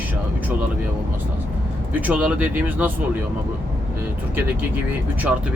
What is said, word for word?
aşağı üç odalı bir ev olması lazım. üç odalı dediğimiz nasıl oluyor ama bu? E, Türkiye'deki gibi üç artı